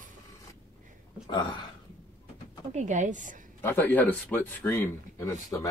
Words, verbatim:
Ah. Okay, guys. I thought you had a split screen and it's the